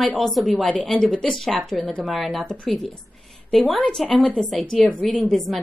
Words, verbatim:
Might also be why they ended with this chapter in the Gemara and not the previous. They wanted to end with this idea of reading Bisman